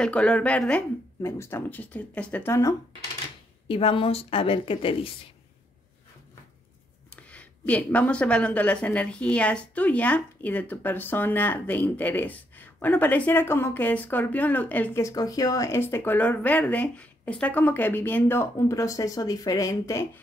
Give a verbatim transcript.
el color verde. Me gusta mucho este, este tono. Y vamos a ver qué te dice. Bien, vamos evaluando las energías tuya y de tu persona de interés. Bueno, pareciera como que Escorpión, el que escogió este color verde, está como que viviendo un proceso diferente.